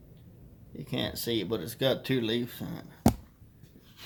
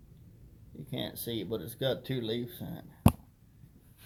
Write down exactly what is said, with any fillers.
You can't see it, but it's got two leaves in it.